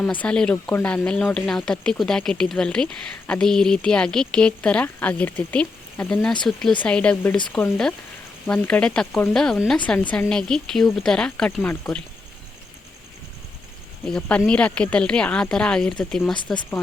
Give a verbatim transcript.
ಮಸಾಲೆ ರುಬ್ಕೊಂಡು ಆದಮೇಲೆ ನೋಡಿರಿ ನಾವು ತತ್ತಿ ಕುದಾಕಿಟ್ಟಿದ್ವಲ್ರಿ ಅದು ಈ ರೀತಿಯಾಗಿ ಕೇಕ್ ಥರ ಆಗಿರ್ತೈತಿ. ಅದನ್ನು ಸುತ್ತಲೂ ಸೈಡಾಗಿ ಬಿಡಿಸ್ಕೊಂಡು ಒಂದು ಕಡೆ ತಕ್ಕೊಂಡು ಅವನ್ನ ಸಣ್ಣ ಸಣ್ಣಗೆ ಕ್ಯೂಬ್ ಥರ ಕಟ್ ಮಾಡ್ಕೊರಿ. ಈಗ ಪನ್ನೀರ್ ಹಾಕೈತಲ್ರಿ ಆ ಥರ ಆಗಿರ್ತೈತಿ ಮಸ್ತ್ ಸ್ಪಾಂಜ್